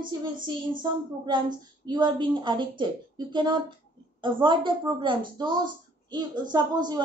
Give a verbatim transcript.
You will see in some programs you are being addicted. You cannot avoid the programs. Those, if, suppose you